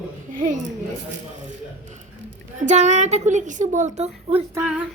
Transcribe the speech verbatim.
জানালাটা খুলে কিছু বলতো।